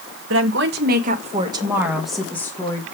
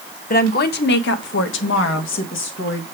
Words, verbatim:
But I'm going to make up for it tomorrow, said the story